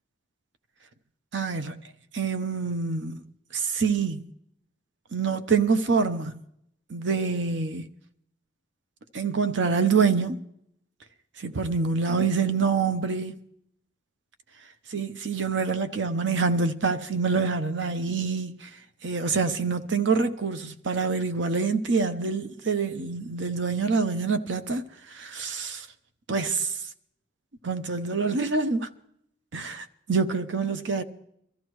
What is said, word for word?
A ver, em, sí, no tengo forma de encontrar al dueño. Si por ningún lado dice el nombre, si, si yo no era la que iba manejando el taxi, me lo dejaron ahí. Eh, o sea, si no tengo recursos para averiguar la identidad del, del, del dueño o la dueña de la plata, pues con todo el dolor del alma, yo creo que me los quedaré.